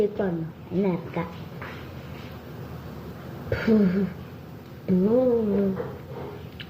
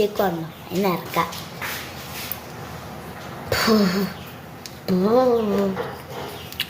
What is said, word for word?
വന്നു ഇന്ന് ഇറക്കാം.